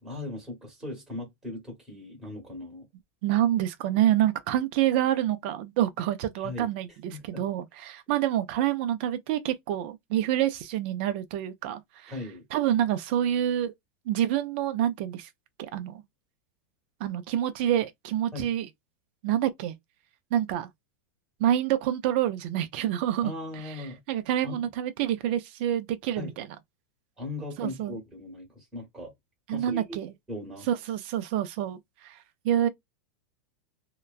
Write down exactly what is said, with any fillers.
ああ、でもそっか、ストレス溜まってる時なのかな。なんですかね。なんか関係があるのかどうかはちょっとわはい。かんないんですけど、まあでも辛いもの食べて結構リフレッシュになるというか、はい。多分なんかそういう自分の、なんて言うんですっけ、あの、あの気持ちで、気持はい。ち、なんだっけ、なんか、マインドコントロールじゃないけど あなんか辛いあ、あん、もの食べてリフレッシュできるはい。みたいな。アンガーコそうそう。ントロールでもないか。なんか、まああなそういうんだっけ。ような、そうそうそうそうそう。いう